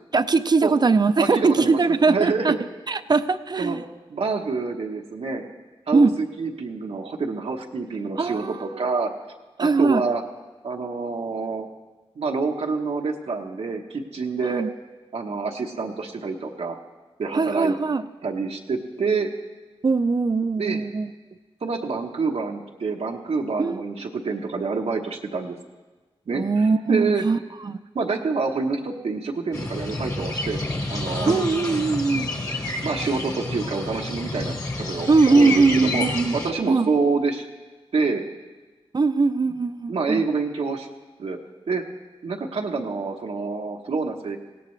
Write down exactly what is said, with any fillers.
いや、き聞いたことあります。あ、聞いたことあり聞います。たことそのバーグでですね、ハウスうん。キーピングの、ホテルのハウスキーピングの仕事とあか、あ、あとはいはい。は、あのーまあ、ローカルのレストランで、キッチンで、はい。あの、アシスタントしてたりとか、で、はいは働いいはい。たりしてて、おうおうおうおうおで、う。その後バンクーバーに来て、バンクーバーの飲食店とかでアルバイトしてたんですね。おお、で、はまあ大体ワーホリの人って飲食店とかでアルバイトをして、あい。うんの、うんまあ仕事と休暇を楽しむみたいなことがうんうん。うんうん多いんですけども、私もうんうんうん。はい。そうでして、うんうんうんうんまあ英語うんうん。勉強しつつ、で、なんかカナダのそのスローな生